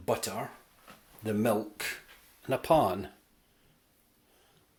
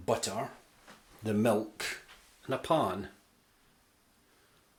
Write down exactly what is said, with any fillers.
butter, the milk and a pan.